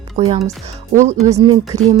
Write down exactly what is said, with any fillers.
қоямыз. Ол өзінің кремі